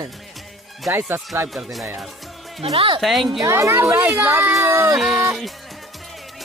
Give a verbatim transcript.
Guys subscribe कर देना यार। Thank you.